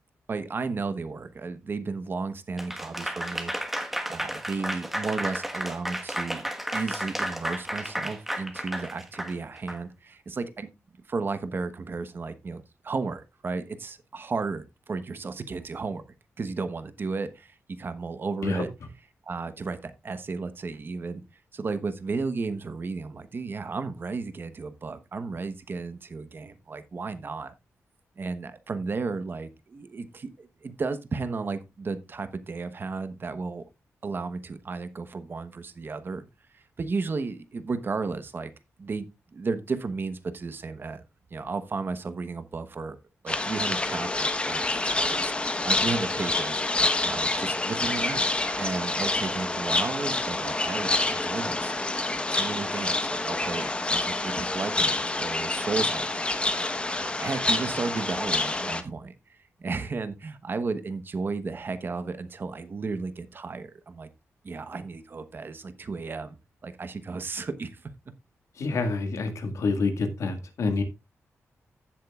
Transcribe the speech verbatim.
Like, I know they work, uh, they've been long-standing hobby for me. Uh, they more or less allow me to easily immerse myself into the activity at hand. It's like, I for lack of better comparison, like, you know, homework, right? It's harder for yourself to get into homework because you don't wanna do it, you kinda mull over Yep. it, uh, to write that essay, let's say, even. So, like, with video games or reading, I'm like, "Dude, yeah, I'm ready to get into a book. I'm ready to get into a game. Like, why not?" And that from there, like, it c it does depend on, like, the type of day I've had that will allow me to either go for one versus the other. But usually, I regardless, like, they they're different means, but to the same end. You know, I'll find myself reading a book for, like, three hundred chapters, right? Uh, three hundred pages, uh, just within a night, and it'll take me a couple hours, but, like, I enjoy myself. So many games, like, I'll play League of Legends or Souls-like. Heck, even Stardew Valley at one point, and I would enjoy the heck out of it until I literally get tired. I'm like, "Yeah, I need to go to bed. It's like two A M. Like, I should go sleep." Yeah, I I completely get that. I mean